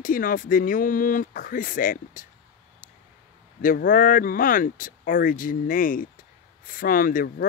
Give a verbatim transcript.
of the new moon crescent. The word month originates from the word